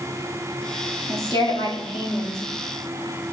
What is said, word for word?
and stared at my convenience.